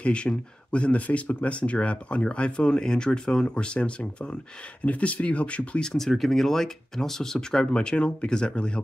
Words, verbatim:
notification within the Facebook Messenger app on your iPhone, Android phone, or Samsung phone. And if this video helps you, please consider giving it a like and also subscribe to my channel because that really helps.